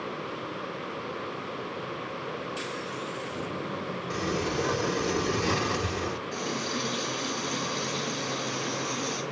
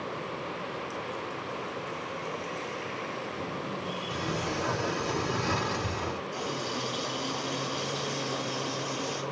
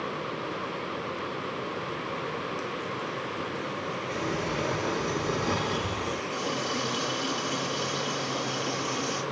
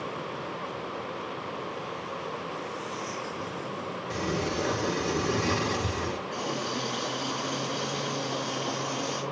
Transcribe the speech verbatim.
(no speech)